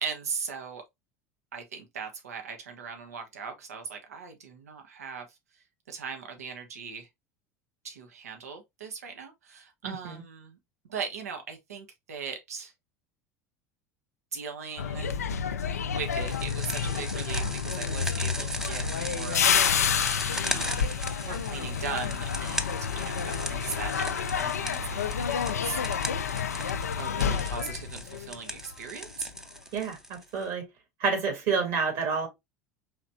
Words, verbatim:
And so I think that's why I turned around and walked out, 'cause I was like, "I do not have the time or the energy to handle this right now." Mhm. Um, but, you know, I think that dealing with it, it was such a big relief because I was able to get more more cleaning done, um, you know, after all is said and everything. It was a really positive and fulfilling experience. Yeah, absolutely. How does it feel now that all